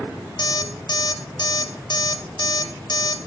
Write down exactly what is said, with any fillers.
(no speech)